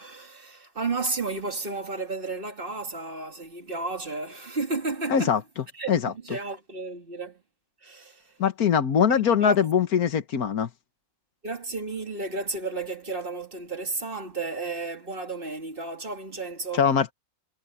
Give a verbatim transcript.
Al massimo gli possiamo fare vedere la casa, se gli piace. Esatto, Non c'è esatto. altro da dire. Martina, buona giornata e buon Grazie. fine settimana. Grazie mille, grazie per la chiacchierata molto interessante e buona domenica. Ciao Ciao Vincenzo. Martina.